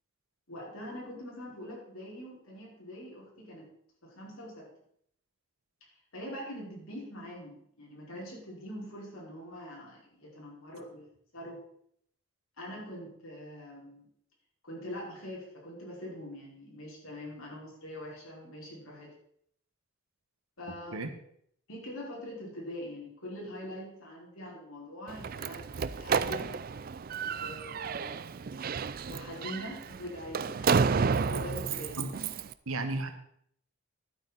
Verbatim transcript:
وقتها انا كنت مثلا في اولى ابتدائي وتانية ابتدائي، اختي كانت في خمسة وستة. فهي بقى كانت بتبيف معاهم، يعني ما كانتش بتديهم فرصة ان هم يتنمروا او يهزروا. انا كنت كنت لا بخاف، فكنت بسيبهم يعني ماشي تمام، انا مصرية وحشة ماشي براحتهم. اوكي. فدي كده فترة ابتدائي، يعني كل الهايلايتس عندي عن الموضوع ان انا كنت بتحرك و- وحزينة طول العيد. ده بالذات. يعني